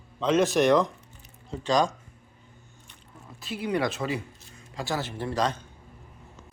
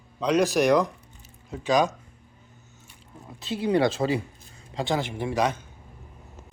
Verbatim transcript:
말렸어요. 살짝 튀김이나 절임 반찬 하시면 됩니다.